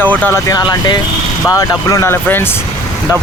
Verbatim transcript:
హోటల్లో తినాలంటే బాగా డబ్బులు ఉండాలి ఫ్రెండ్స్.